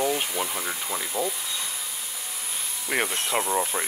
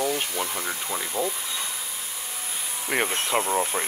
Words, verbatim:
one hundred twenty volt. We have the cover off right